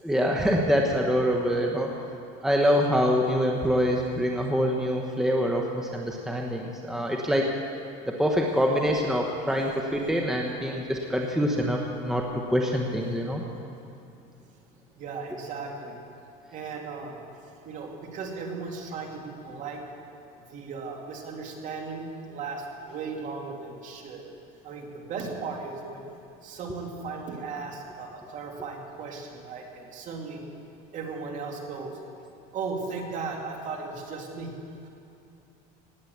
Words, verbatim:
Yeah, that's adorable, you know. I love how new employees bring a whole new flavor of misunderstandings. Uh, it's like the perfect combination of trying to fit in and being just confused enough not to question things, you know. Yeah, exactly. And um, you know, because everyone's trying to be polite, the uh, misunderstanding lasts way longer than it should. I mean, the best part is when someone finally asks uh, a clarifying question, right? And suddenly everyone else goes, "Oh, thank God! I thought it was just me."